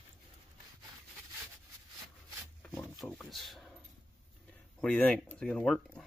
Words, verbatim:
Come on, focus. What do you think? Is it gonna work?